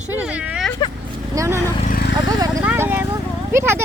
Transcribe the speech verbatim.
Şöyle de. No no no. Baba ver. Bir hadi.